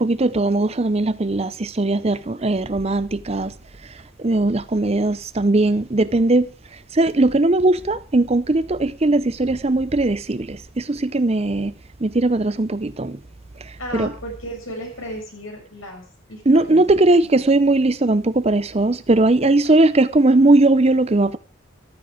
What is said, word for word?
poquito de todo. Me gustan también las, las historias de, ro- eh, románticas, eh, las comedias también. Depende. ¿Sabe? Lo que no me gusta en concreto es que las historias sean muy predecibles. Eso sí que me, me tira para atrás un poquito. Pero Ah, porque sueles predecir las no, no te historias. creas que soy muy lista tampoco para eso, pero hay, hay historias que es como es muy obvio lo que va a pasar.